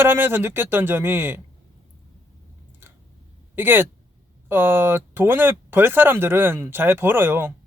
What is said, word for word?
하면서 느꼈던 점이, 이게 어 돈을 벌 사람들은 잘 벌어요.